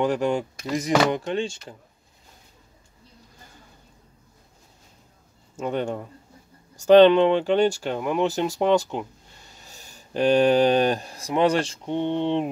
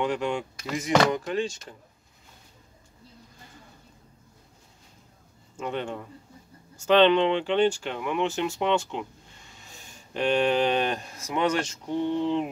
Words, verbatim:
вот этого резинового колечка, вот этого, ставим новое колечко, наносим смазку, э, смазочку